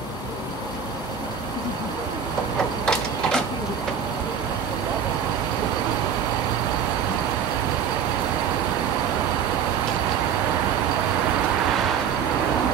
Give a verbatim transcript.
(no speech)